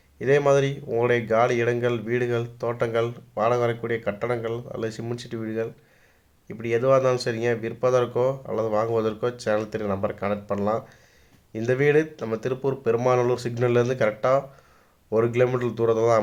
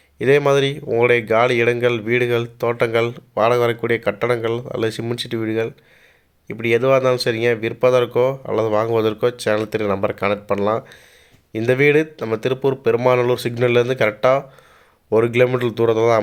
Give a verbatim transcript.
இதே மாதிரி உங்களுடைய காலி இடங்கள், வீடுகள், தோட்டங்கள், வாடகை வரக்கூடிய கட்டடங்கள் அல்லது சிமெண்ட் சீட்டு வீடுகள் இப்படி எதுவாக இருந்தாலும் சரிங்க, விற்பதற்கோ அல்லது வாங்குவதற்கோ சேனல் தெரிய நம்பரை கான்டெக்ட் பண்ணலாம். இந்த வீடு நம்ம திருப்பூர் பெருமாநல்லூர் சிக்னல்லேருந்து கரெக்டாக ஒரு கிலோமீட்டர் தூரத்தில் தான்